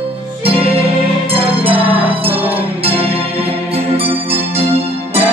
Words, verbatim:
(no speech)